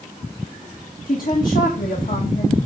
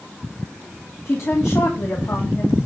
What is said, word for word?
She turned sharply upon him.